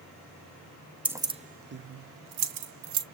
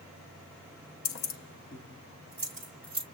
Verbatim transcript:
(no speech)